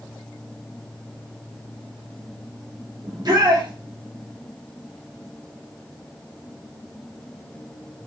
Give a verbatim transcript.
Good.